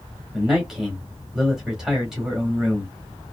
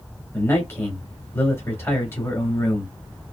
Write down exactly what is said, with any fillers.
When night came, Lilith retired to her own room.